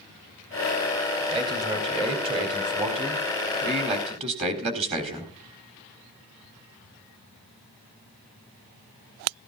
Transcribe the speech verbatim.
eighteen thirty-eight to eighteen forty, re-elected to state legislature.